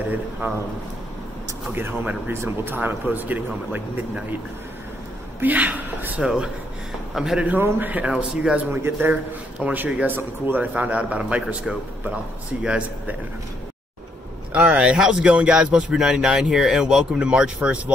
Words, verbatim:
Um, I'll get home at a reasonable time opposed to getting home at like midnight. But yeah, so I'm headed home and I will see you guys when we get there. I want to show you guys something cool that I found out about a microscope, but I'll see you guys then. Alright, how's it going guys? Buster Brew ninety-nine here and welcome to March first vlog.